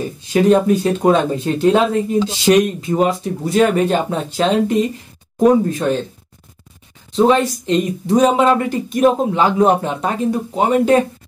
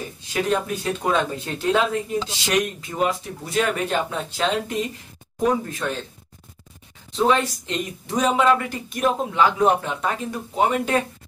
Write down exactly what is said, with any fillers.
সেটি আপনি সেট করে রাখবেন। সেই ট্রেলার দেখে কিন্তু সেই ভিউয়ার্সটি বুঝে যাবে যে আপনার চ্যানেলটি কোন বিষয়ের। সো গাইস, এই দুই নাম্বার আপডেটটি কিরকম লাগলো আপনার তা কিন্তু কমেন্টে